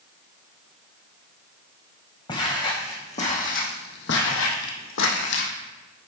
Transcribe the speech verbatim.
(no speech)